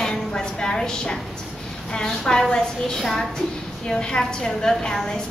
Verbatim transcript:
and was very shocked. And why was he shocked? You have to look at this